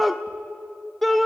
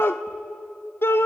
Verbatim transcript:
(no speech)